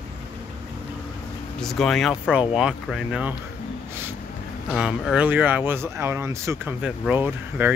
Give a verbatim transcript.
Just going out for a walk right now. Um, earlier I was out on Sukhumvit Road, very